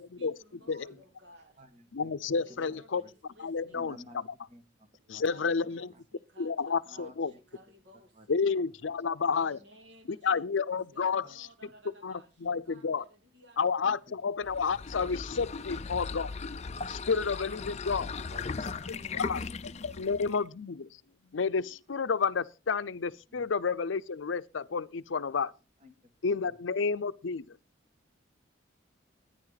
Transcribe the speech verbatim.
Mazefrele kopa halenosha. Zevrelementi kirahasobote. Eh, jalabahaya. We are here, oh God, speak to us, mighty God. Our hearts are open, our hearts are receptive, oh God. Spirit of the living God, speak to us. In the name of Jesus. May the spirit of understanding, the spirit of revelation rest upon each one of us. In the name of Jesus.